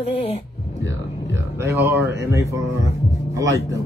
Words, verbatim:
Yeah, yeah, they hard and they fun. I like them.